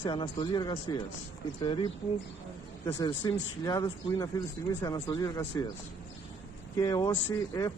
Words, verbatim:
Σε αναστολή εργασίας. Οι περίπου τέσσερις χιλιάδες πεντακόσιοι που είναι αυτή τη στιγμή σε αναστολή εργασίας. Και όσοι έχουν